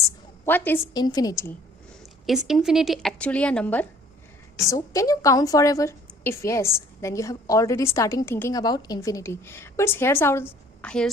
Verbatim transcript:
What is infinity? Is infinity actually a number? So can you count forever? If yes, then you have already starting thinking about infinity. But here's how here's